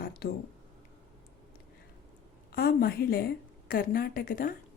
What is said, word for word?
ಆ ಮಹಿಳೆ ಕರ್ನಾಟಕದ